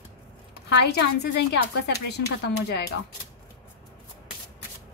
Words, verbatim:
High chances हैं कि आपका सेपरेशन खत्म हो जाएगा।